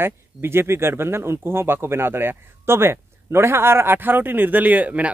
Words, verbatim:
BJP गठबंधन उनको बाको बनाव दाड़ेया तबे नोड़े हाँ आर अठारह टी निर्दलीय मेना